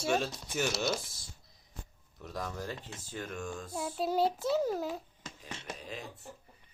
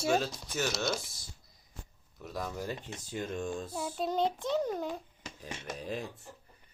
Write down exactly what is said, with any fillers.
Böyle tutuyoruz. Buradan böyle kesiyoruz. Yardım edeyim mi? Evet.